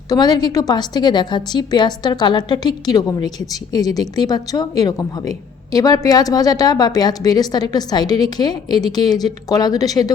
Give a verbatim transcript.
তোমাদেরকে একটু পাশ থেকে দেখাচ্ছি পেঁয়াজটার কালারটা ঠিক কীরকম রেখেছি। এই যে দেখতেই পাচ্ছ এরকম হবে। এবার পেঁয়াজ ভাজাটা বা পেঁয়াজ বেরেস্তার একটা সাইডে রেখে এদিকে যে কলা দুটো সেদ্ধ